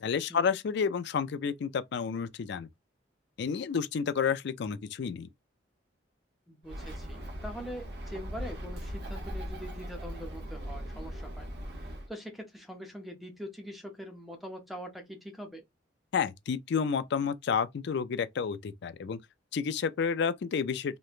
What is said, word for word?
তাহলে সরাসরি এবং সংক্ষেপে কিন্তু আপনার অনুরোধটি জানান। এ নিয়ে দুশ্চিন্তা করার আসলে কোনো কিছুই নেই। বুঝেছি। তাহলে চেম্বারে কোনো সিদ্ধান্ত নিয়ে যদি দ্বিধাদ্বন্দ্বের মধ্যে হয়, সমস্যা হয়, তো সেক্ষেত্রে সঙ্গে, সঙ্গে দ্বিতীয় চিকিৎসকের মতামত চাওয়াটা কি ঠিক হবে? হ্যাঁ, তৃতীয় মতামত চাওয়া কিন্তু রোগীর একটা অধিকার এবং চিকিৎসকেরাও কিন্তু এই বিষয়ে